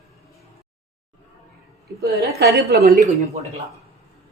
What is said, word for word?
இப்போ கருவேப்பிலை மல்லி கொஞ்சம் போட்டுக்கலாம்.